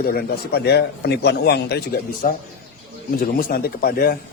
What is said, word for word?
orientasi pada penipuan uang, tapi juga bisa menjerumus nanti kepada